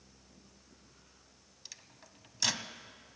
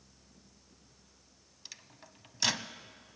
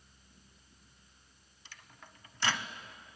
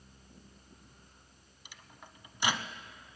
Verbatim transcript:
(no speech)